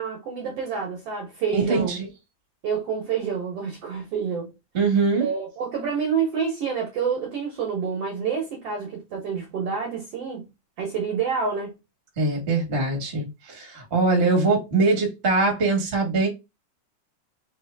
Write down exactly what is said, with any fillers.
comida pesada, sabe? Feijão. Entendi. Eu como feijão, eu gosto de comer feijão. Uhum. É, porque pra mim não influencia, né? Porque eu, eu tenho sono bom, mas nesse caso que tu tá tendo dificuldade, sim, aí seria ideal, né? É verdade. Olha, eu vou meditar, pensar bem